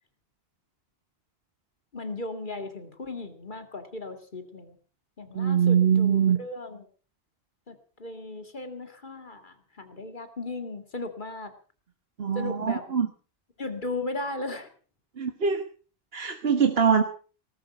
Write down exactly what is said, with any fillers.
มันโยงใยถึงผู้หญิงมากกว่าที่เราคิดเลยอย่างอืล่าสุดดูเรื่มองสตรีเช่นค่าหาได้ยากยิ่งสนุกมากอ๋สนุกแบบอหยุดดูไม่ได้เลย มีกี่ตอน